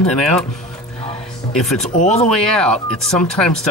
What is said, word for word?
and out. If it's all the way out, it sometimes does